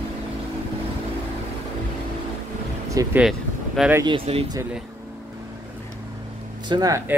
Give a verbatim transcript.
Теперь, дорогие зрители, цена